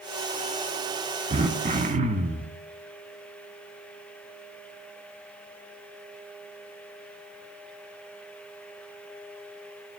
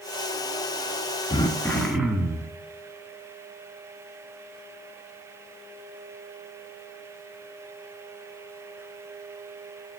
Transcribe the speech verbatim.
(no speech)